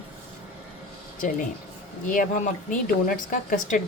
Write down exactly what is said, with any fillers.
चलें, ये अब हम अपनी डोनट्स का कस्टर्ड